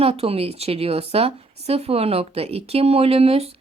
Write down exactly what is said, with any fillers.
atomu içeriyorsa sıfır nokta iki molümüz